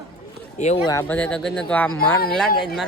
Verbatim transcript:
એવું આ બધા તો ગંદા તો આ માન લાગે